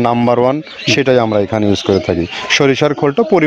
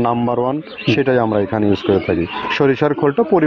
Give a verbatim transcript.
Number one সেটাই আমরা এখানে ইউজ করে থাকি। সরিষার খোলটা